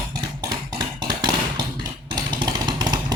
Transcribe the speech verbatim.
(no speech)